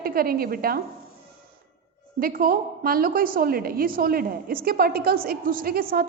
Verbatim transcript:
करेंगे बेटा, देखो मान लो कोई सॉलिड है, ये सॉलिड है, इसके पार्टिकल्स एक दूसरे के साथ